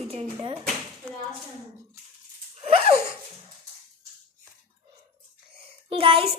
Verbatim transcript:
guys